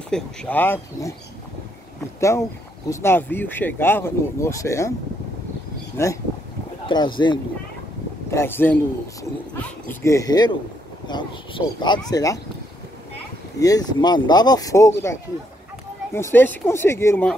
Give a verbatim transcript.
enferrujados, né? Então os navios chegavam no, no oceano, né? Trazendo, trazendo os, os, os guerreiros, tá? Os soldados, sei lá, e eles mandavam fogo daqui. Não sei se conseguiram